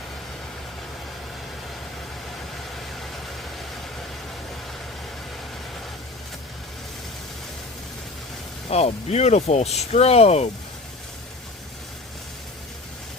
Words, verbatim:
Oh, beautiful strobe.